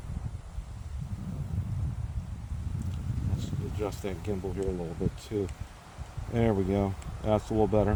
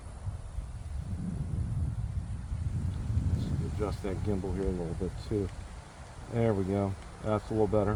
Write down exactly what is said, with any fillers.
Let's adjust that gimbal here a little bit too. There we go. That's a little better.